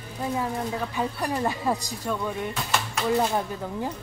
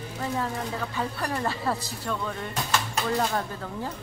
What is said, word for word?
왜냐하면 내가 발판을 놔야지 저거를 올라가거든요.